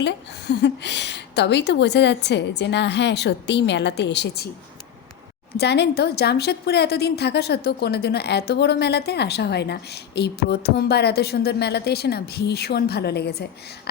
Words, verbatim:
তবেই তো বোঝা যাচ্ছে যে না হ্যাঁ সত্যিই মেলাতে এসেছি। জানেন তো জামশেদপুরে এতদিন থাকা সত্ত্বেও কোনোদিনও এত বড় মেলাতে আসা হয় না। এই প্রথমবার এত সুন্দর মেলাতে এসে না ভীষণ ভালো লেগেছে।